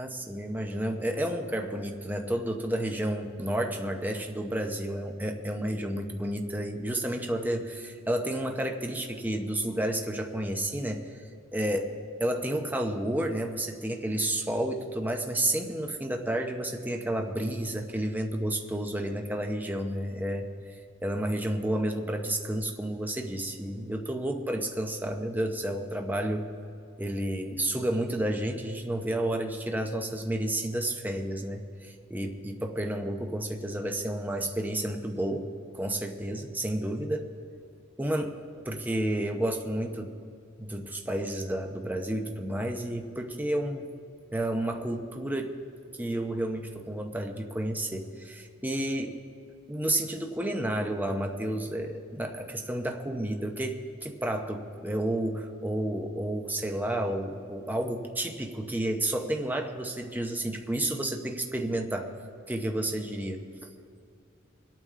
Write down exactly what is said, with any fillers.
Assim, eu imagino. É, é um lugar bonito, né? Todo, toda a região norte, nordeste do Brasil é, um- é, é uma região muito bonita e justamente ela tem, ela tem uma característica que dos lugares que eu já conheci, né? É, ela tem o calor, né? Você tem aquele sol e tudo mais, mas sempre no fim da tarde você tem aquela brisa, aquele vento gostoso ali naquela região, né? É, ela é uma região boa mesmo para descanso, como você disse. Eu tô louco para descansar, meu Deus do céu, o trabalho ele suga muito da gente, a gente não vê a hora de tirar as nossas merecidas férias, né? E ir para Pernambuco com certeza vai ser uma experiência muito boa, com certeza, sem dúvida. Uma, porque eu gosto muito do- dos países da- do Brasil e tudo mais, e porque é, um, é uma cultura que eu realmente estou com vontade de conhecer. E no sentido culinário lá, Matheus, é, na- a questão da comida, o que, que prato, é, ou, ou, ou sei lá, ou, ou algo típico que é- só tem lá que você diz assim, tipo, isso você tem que experimentar. O que que você diria?